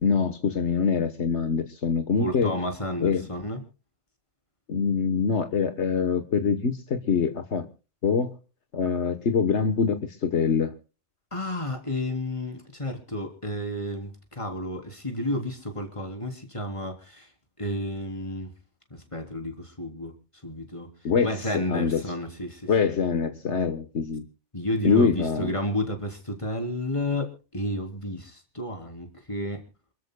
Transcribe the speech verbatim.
No, scusami, non era Sam Anderson. Paul Comunque, Thomas eh, Anderson. mm, no, è eh, quel regista che ha fatto eh, tipo Grand Budapest Hotel. Ah, ehm, certo, ehm, cavolo, sì, di lui ho visto qualcosa. Come si chiama? Ehm, aspetta, lo dico sub- subito. Wes Wes Anderson. Anderson, sì, sì, sì. Wes Anderson, eh, sì, sì. Io di E lui ho lui visto fa... Gran Budapest Hotel e ho visto anche...